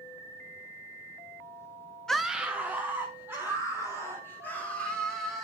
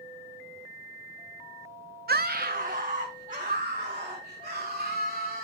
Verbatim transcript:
(no speech)